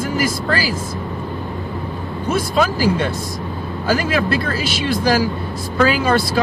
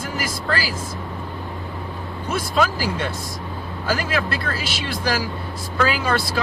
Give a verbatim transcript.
in these sprays? Who's funding this? I think we have bigger issues than spraying our skies.